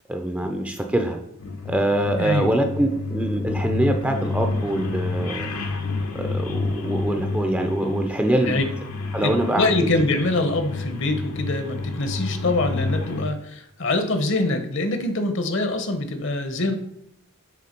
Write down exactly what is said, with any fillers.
ما مش فاكرها. آآ، آآ، أيوه. ولكن ال الحنيّة بتاعة الأب وال آآ، و وال ويعني و والحنيّة ال يعني لو أنا الأجواء اللي كان بيعملها الأب في البيت وكده ما بتتنسيش طبعًا، لأنها بتبقى عالقة في ذهنك، لأنك أنت وأنت صغير أصلًا بتبقى ذهن